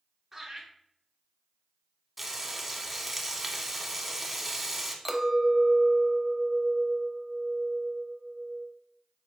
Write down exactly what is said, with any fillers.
(no speech)